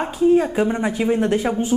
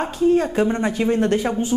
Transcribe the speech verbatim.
Aqui a câmera nativa ainda deixa alguns